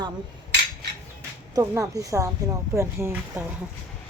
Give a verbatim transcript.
น้ำตกน้ำที่สามพี่น้องเปื่อนแห้งเตา